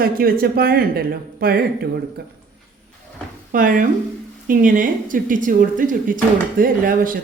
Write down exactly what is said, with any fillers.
ആക്കി വെച്ച പഴം ഉണ്ടല്ലോ, പഴം ഇട്ട് കൊടുക്കുക. പഴം ഇങ്ങനെ ചുറ്റിച്ച് കൊടുത്ത് ചുറ്റിച്ച് കൊടുത്ത് എല്ലാ വശത്തും